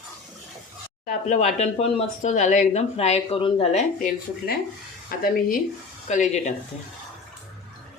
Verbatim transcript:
आता आपलं वाटण पण मस्त झालं, एकदम फ्राय करून झालं आहे, तेल सुटलं आहे. आता मी ही कलेजी टाकते.